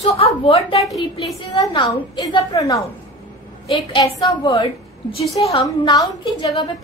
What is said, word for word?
So a word that replaces a noun is a pronoun. एक ऐसा word जिसे हम noun की जगह पे